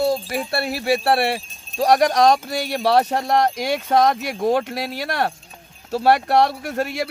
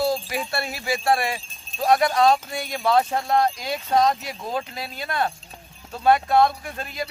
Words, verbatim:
तो बेहतर ही बेहतर है। तो अगर आपने ये माशाल्लाह एक साथ ये गोट लेनी है ना, तो मैं कार्गो के जरिए